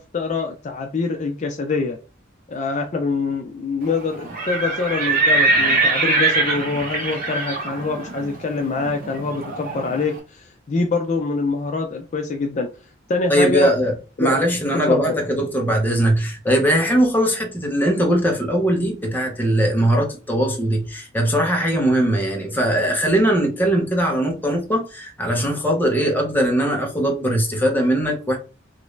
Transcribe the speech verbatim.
تقرا تعابير الجسديه. آه، احنا بنقدر تقدر تقرا اللي قدامك من التعبير الجسدي، هو هل هو كرهك، هل هو مش عايز يتكلم معاك، هل هو بيتكبر عليك. دي برضو من المهارات الكويسه جدا. تاني طيب حاجه. يا معلش ان انا اتفضل. جوعتك يا دكتور بعد اذنك. طيب يعني حلو خالص حته اللي انت قلتها في الاول دي بتاعت ال- مهارات التواصل دي، يعني بصراحه حاجه مهمه يعني. فخلينا نتكلم كده على نقطه نقطه علشان خاطر ايه اقدر ان انا اخد اكبر استفاده منك